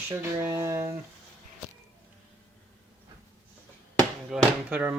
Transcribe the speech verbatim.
Sugar in. Go ahead and put our